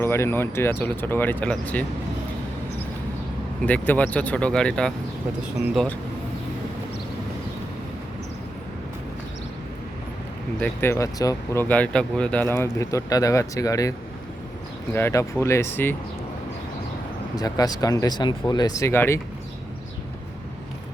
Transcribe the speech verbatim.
ছোটো গাড়ি no entry আছে বলে ছোটো গাড়ি চালাচ্ছি। দেখতে পাচ্ছ ছোটো গাড়িটা কত সুন্দর, দেখতে পাচ্ছ পুরো গাড়িটা ঘুরে দেখালাম। আমি ভিতরটা দেখাচ্ছি গাড়ির। গাড়িটা ফুল এসি, ঝাকাস কন্ডিশন, ফুল এসি গাড়ি।